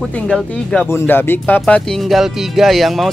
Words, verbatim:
Aku tinggal tiga bunda, Big Papa tinggal tiga yang mau